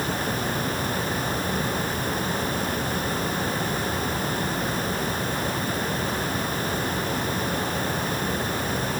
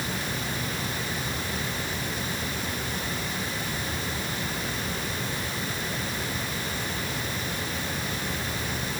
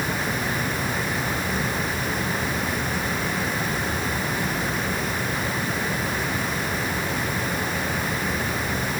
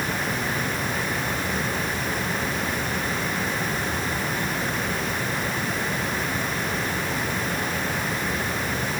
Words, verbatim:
(no speech)